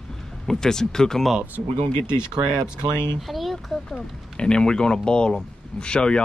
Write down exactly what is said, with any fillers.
We're fixing to cook them up. So we're gonna get these crabs clean. How do you cook them? And then we're gonna boil them. We'll show y'all.